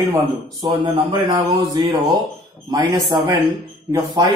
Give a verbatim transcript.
வந்துரும். சோ இந்த நம்பர் என்ன ஆகும்? zero minus seven இங்க five